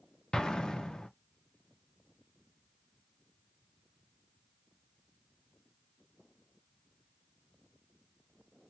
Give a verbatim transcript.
(no speech)